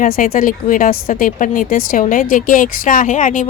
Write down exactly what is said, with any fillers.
घासायचं liquid असतं ते पण इथेच ठेवलं आहे, जे की एक्स्ट्रा आहे आणि